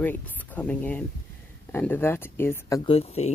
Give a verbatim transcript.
grapes coming in, and that is a good thing.